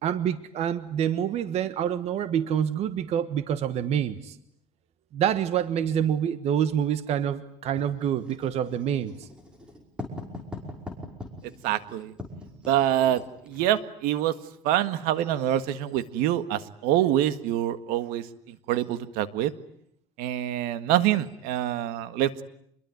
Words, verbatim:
and, bec- and the movie then out of nowhere becomes good because because of the memes. That is what makes the movie those movies kind of kind of good because of the memes. Exactly. But yep, it was fun having another session with you. As always, you're always incredible to talk with. And nothing. Uh, let's